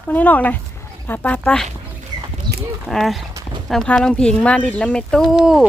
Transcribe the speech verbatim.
วันนี้น้องนะไปไปไปอ่าลังพาลังพิงมาดินน้ำเมตู้